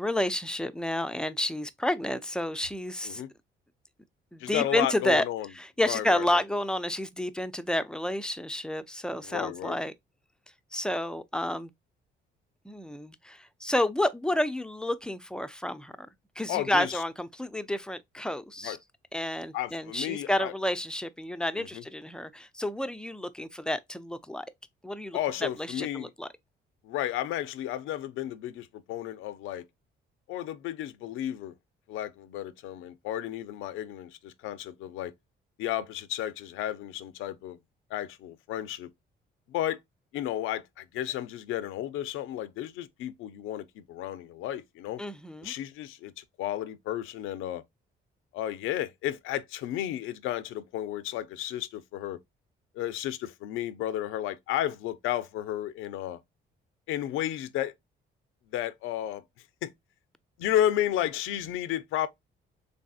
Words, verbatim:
relationship now and she's pregnant, so she's Mhm. She's got a deep lot into going that. on. Yeah, she's Right, got a right, lot right. going on and she's deep into that relationship, so Right, sounds right. like so, um, hmm. So what what are you looking for from her? Because you Oh, guys are just on completely different right. coasts and I For and she's me, got a I relationship and you're not mhm. interested in her. So what are you looking for that to look like? What are you Oh, looking for that so for relationship to me, look like? right, I'm actually I've never been the biggest proponent of like or the biggest believer, for lack of a better term, and pardon even my ignorance, this concept of like the opposite sex is having some type of actual friendship. But, you know, I I guess I'm just getting older or something. Like there's just people you want to keep around in your life, you know? Mhm. She's just it's a quality person and uh uh yeah. If I to me it's gotten to the point where it's like a sister for her, a sister for me, brother to her. Like I've looked out for her in uh in ways that that uh you know what I mean? Like she's needed prop